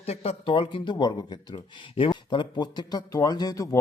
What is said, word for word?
প্রত্যেকটা তল কিন্তু বর্গক্ষেত্র এবং তাহলে প্রত্যেকটা তল যেহেতু